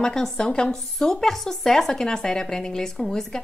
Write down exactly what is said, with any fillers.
Uma canção que é um super sucesso aqui na série Aprenda Inglês com Música.